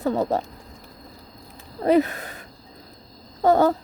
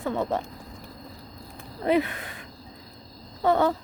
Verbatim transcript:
Semoga. Uh. Oh, oh.